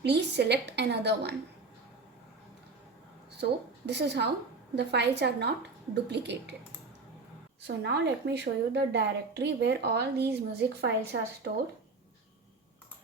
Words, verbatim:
please select another one. So this is how the files are not duplicated. So now let me show you the directory where all these music files are stored.